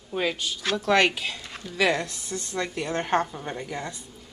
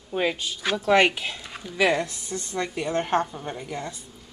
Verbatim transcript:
which look like this. This is like the other half of it, I guess.